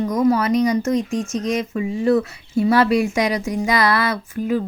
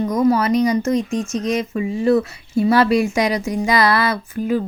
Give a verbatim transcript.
morning ಅಂತೂ ಇತ್ತೀಚೆಗೆ full ಹಿಮ ಬೀಳ್ತಾ ಇರೋದ್ರಿಂದ ಫುಲ್ಲು